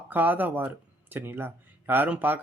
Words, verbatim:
பார்க்காதவாறு, சரிங்களா? யாரும் பார்க்க